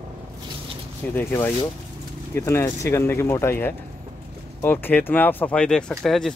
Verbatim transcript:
ये देखिए भाइयों कितने अच्छी गन्ने की मोटाई है। और खेत में आप सफाई देख सकते हैं, जिस